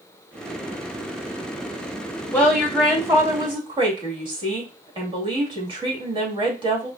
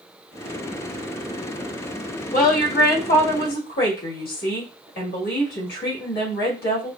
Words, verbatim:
Well, your grandfather was a Quaker, you see, and believed in treating them red devil